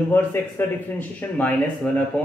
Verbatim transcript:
inverse x का differentiation minus one upon